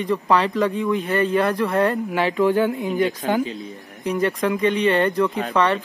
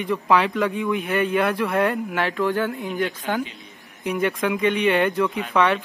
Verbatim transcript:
जो पाइप लगी हुई है यह जो है नाइट्रोजन इंजेक्शन इंजेक्शन के लिए है, जो कि फायर